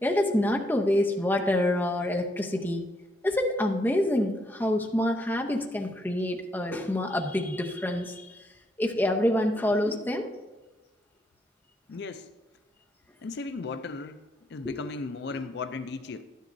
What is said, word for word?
Tell us not to waste water or electricity. Isn't it amazing how small habits can create a, small, a big difference if everyone follows them? Yes, and saving water is becoming more important each year.